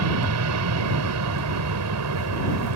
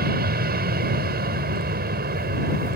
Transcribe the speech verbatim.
(no speech)